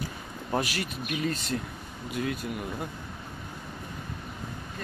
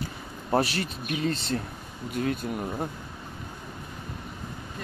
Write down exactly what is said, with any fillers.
Пожить в Тбилиси. Удивительно, да?